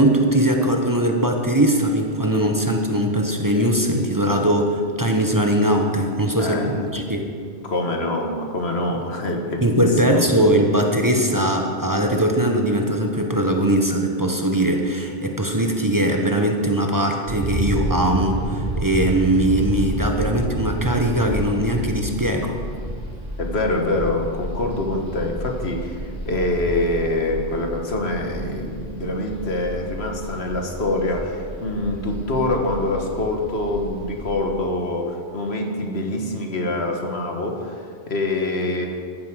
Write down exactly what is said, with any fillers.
Non tutti si accorgono del batterista fin quando non sentono un pezzo dei Muse intitolato Time is Running Out, non so se ci... Come no, come no. In quel pezzo il batterista al ritornello diventa sempre il protagonista, se posso dire, e posso dirti che è veramente una parte che io amo e mi, mi dà veramente una carica che non neanche ti spiego. È vero, è vero, concordo con te. Infatti eh, quella canzone veramente rimasta nella storia. Mm, tuttora quando l'ascolto ricordo momenti bellissimi che la suonavo e